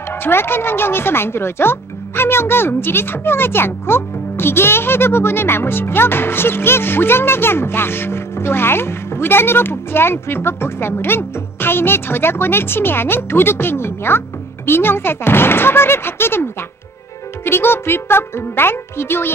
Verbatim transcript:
조악한 환경에서 만들어져 화면과 음질이 선명하지 않고 기계의 헤드 부분을 마모시켜 쉽게 고장나게 합니다. 또한 무단으로 복제한 불법 복사물은 타인의 저작권을 침해하는 도둑행위이며 민형사상의 처벌을 받게 됩니다. 그리고 불법 음반, 비디오